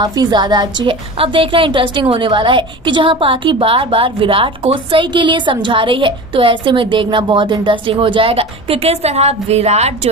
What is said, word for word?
काफी ज्यादा अच्छी है। अब देखना इंटरेस्टिंग होने वाला है कि जहां पाखी बार बार विराट को सही के लिए समझा रही है, तो ऐसे में देखना बहुत इंटरेस्टिंग हो जाएगा कि किस तरह विराट जो